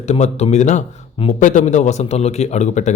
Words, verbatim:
September తొమ్మిదిన ముప్పై తొమ్మిదవ వసంతంలోకి అడుగుపెట్టగా